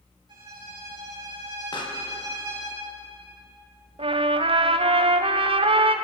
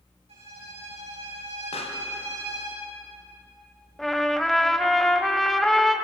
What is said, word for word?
(no speech)